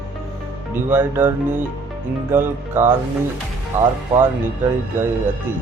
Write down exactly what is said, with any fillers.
ડિવાઈડરની angle કારની આરપાર નીકળી ગઈ હતી.